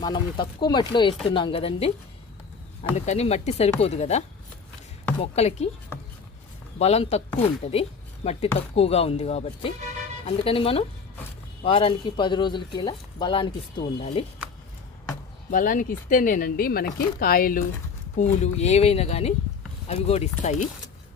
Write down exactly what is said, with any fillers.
మనం తక్కువ మట్టిలో వేస్తున్నాం కదండి, అందుకని మట్టి సరిపోదు కదా, మొక్కలకి బలం తక్కువ ఉంటుంది, మట్టి తక్కువగా ఉంది కాబట్టి. అందుకని మనం వారానికి పది రోజులకి ఇలా బలానికి ఇస్తూ ఉండాలి. బలానికి ఇస్తేనేనండి మనకి కాయలు పూలు ఏవైనా కానీ అవి కూడా ఇస్తాయి.